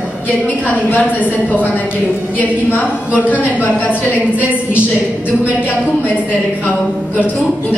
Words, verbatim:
Երբ մի քանի բառ ձեզ հետ փոխանակելու, եւ հիմա, որքան էլ բարկացրել ենք ձեզ հիշեք, դուք մեր կյանքում մեծ դեր եք խաղում, կրթում ու